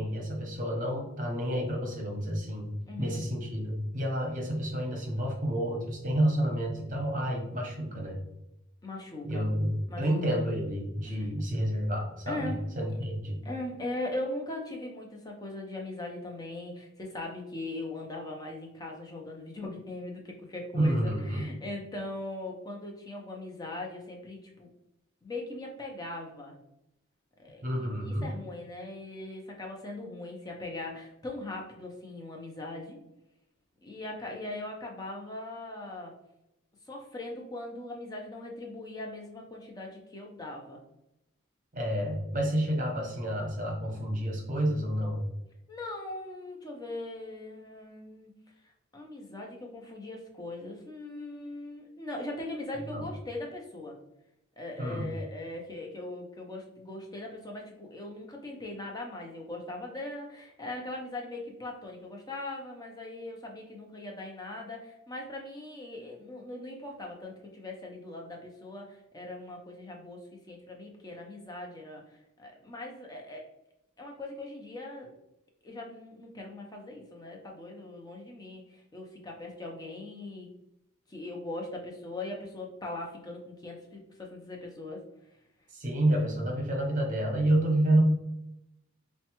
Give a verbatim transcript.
e essa pessoa não tá nem aí pra você, vamos dizer assim, nesse Uhum. sentido, e ela e essa pessoa ainda se envolve com outros, tem relacionamentos e tal, ai, machuca, né. Machuca, Eu eu machuca. entendo ele de se reservar, É. sabe, você entende. É, é, eu nunca tive muito essa coisa de amizade também, você sabe que eu andava mais em casa jogando videogame do que qualquer coisa, Uhum. então quando eu tinha alguma amizade eu sempre, tipo, meio que me apegava. Eh, isso é Uhum. ruim, né, isso acaba sendo ruim, se apegar tão rápido, assim, em uma amizade, e aca e aí eu acabava sofrendo quando a amizade não retribuía a mesma quantidade que eu dava. É, mas você chegava, assim, a, sei lá, confundir as coisas ou não? Não, deixa eu ver, hum, amizade que eu confundi as coisas, hum, não, já teve amizade que eu Não. gostei da pessoa, Hum. eh eh eh, que que eu que eu gos gostei da pessoa, mas, tipo, eu nunca tentei nada a mais, eu gostava dela, era aquela amizade meio que platônica, eu gostava, mas aí eu sabia que nunca ia dar em nada, mas pra mim, eh, não não não importava, tanto que eu estivesse ali do lado da pessoa, era uma coisa já boa o suficiente pra mim, porque era amizade, era eh, mas é é é uma coisa que hoje em dia eu já não não quero mais fazer isso, né, tá doido, longe de mim eu ficar perto de alguém que eu gosto da pessoa e a pessoa tá lá ficando com quinhentas, sessenta pessoas. Sim, a pessoa tá vivendo a vida dela e eu tô vivendo